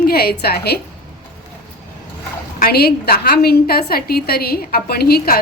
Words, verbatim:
घ्यायचं आहे आणि एक दहा मिनिटासाठी तरी आपण ही